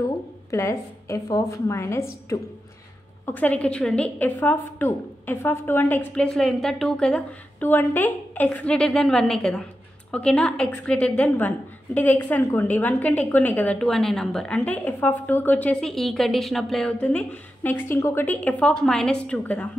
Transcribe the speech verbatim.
Two plus F of minus two. ఒకసారి ఇక్కడ చూడండి, F of two F of two అంటే ఎక్స్ ప్లేస్లో ఎంత టూ కదా, టూ అంటే ఎక్స్ గ్రేటర్ దెన్ వన్నే కదా, ఓకేనా, ఎక్స్ గ్రేటర్ దెన్ వన్ అంటే ఇది ఎక్స్ అనుకోండి, వన్ కంటే ఎక్కువనే కదా టూ అనే నెంబర్, అంటే ఎఫ్ ఆఫ్ టూకి వచ్చేసి ఈ కండిషన్ అప్లై అవుతుంది. నెక్స్ట్ ఇంకొకటి ఎఫ్ ఆఫ్ మైనస్ టూ కదా,